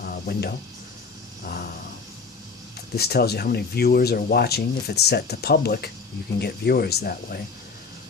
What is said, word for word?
uh, window. Uh, this tells you how many viewers are watching. If it's set to public, you can get viewers that way.